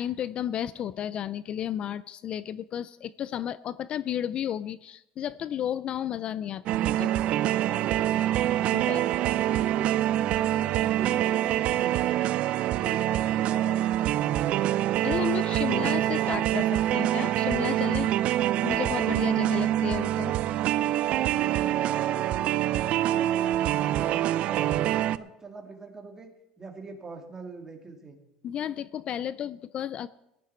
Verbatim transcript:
Time तो एकदम best होता है जाने के लिए मार्च से लेके, बिकॉज एक तो समर, और पता है भीड़ भी होगी, तो जब तक लोग ना हो मजा नहीं आता अरे हम लोग शिमला से स्टार्ट कर सकते हैं क्या? शिमला चले, मुझे बहुत बढ़िया जगह लगती है वो तो। चलना प्रेफर करोगे या फिर ये पर्सनल व्हीकल से? यार देखो, पहले तो बिकॉज